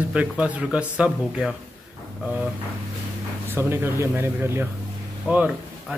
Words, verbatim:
Breakfast रुका सब हो गया, आ, सब ने कर लिया, मैंने भी कर लिया। और